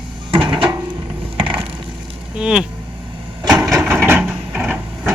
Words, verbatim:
Hmm.